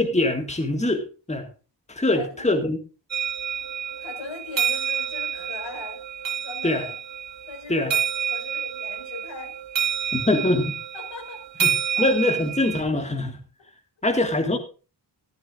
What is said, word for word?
点品质，嗯，特特征。海豚的点就是就是可爱。对啊，对啊。我是颜值派。那那很正常嘛，而且海豚。